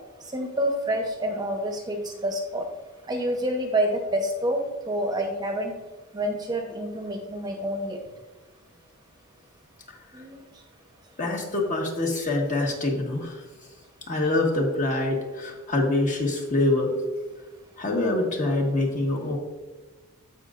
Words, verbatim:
Simple, fresh, and always hits the spot. I usually buy the pesto, though I haven't ventured into making my own yet. Pesto pasta is fantastic, you know. I love the bright, herbaceous flavor. Have you ever tried making your own?